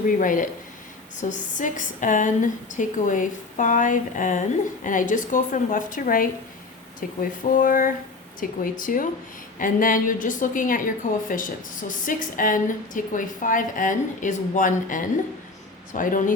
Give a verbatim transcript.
rewrite it. So six n, take away five n, and I just go from left to right, take away four, take away two, and then you're just looking at your coefficients. So six n, take away five n is one n, so I don't need